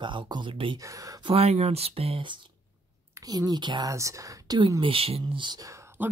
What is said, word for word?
but how cool it'd be. Flying around space, in your cars, doing missions.